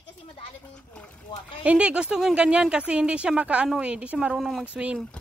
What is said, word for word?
Kasi madaalat yung water. Hindi, gusto ko yung ganyan kasi hindi siya makaano eh. Hindi siya marunong mag-swim.